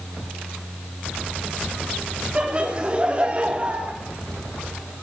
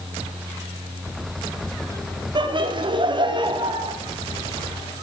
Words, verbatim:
(no speech)